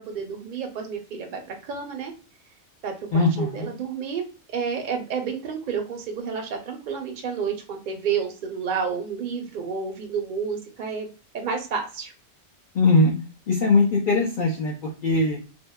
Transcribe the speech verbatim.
poder dormir após minha filha vai pra cama, né? Vai pro quartinho uhum. dela dormir. É, é, é bem tranquilo, eu consigo relaxar tranquilamente à noite com a T V, ou celular, ou um livro, ou ouvindo música, é, é mais fácil. Uhum. Isso é muito interessante, né? Porque